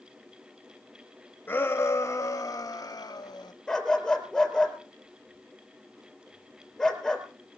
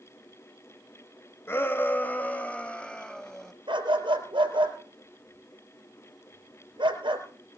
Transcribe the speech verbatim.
(no speech)